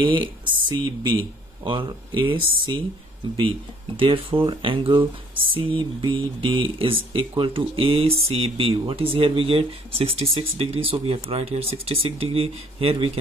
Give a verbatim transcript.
A C B or A C B. Therefore angle C B D is equal to A C B. What is here? We get sixty-six degrees, so we have to write here sixty-six degree. Here we can